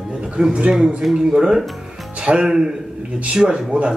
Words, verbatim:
그런 부작용이 생긴 거를 잘 치유하지 못하는